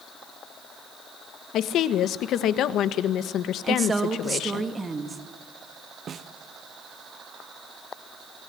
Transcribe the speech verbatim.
I say this because I don't want you to misunderstand and so the situation. The story ends.